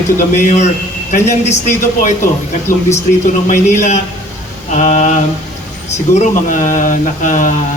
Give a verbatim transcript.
To the Mayor, kanyang distrito po ito, ikatlong distrito ng Maynila. Uh, siguro mga naka